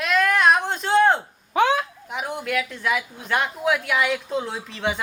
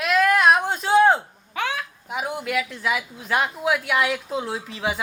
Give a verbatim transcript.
એ આવું છું. હા તારું બેટ જાય તું ઝાકવું હોય ત્યાં એક તો લોહી પીવા